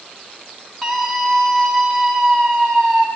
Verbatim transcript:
(no speech)